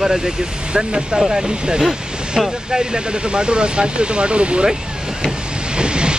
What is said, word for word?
Barajaki dan nasta ka nista. Just kai la kada tomato ro sachi tomato ro borai.